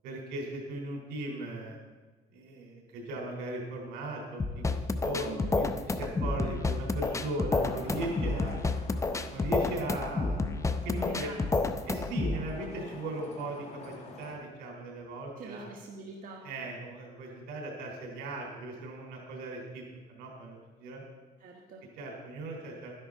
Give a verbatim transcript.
Perché se tu in un team, ehm, che già magari è formato, un team poi ti accorgi che una persona non riesce a non riesce a che non è eh sì, nella vita ci vuole un po' di capacità, diciamo, delle volte Anche di a flessibilità. eh, o capacità di adattarsi agli altri, deve essere una cosa reciproca, no, quando si gira Certo. e certo, ognuno c'ha c'ha